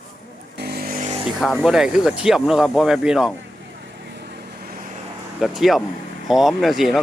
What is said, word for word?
ที่ขาดบ่ได้คือกระเทียมนะครับพ่อแม่พี่น้องกระเทียมหอมเนี่ยสิเนาะ